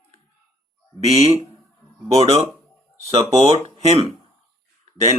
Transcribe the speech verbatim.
B would support him. Then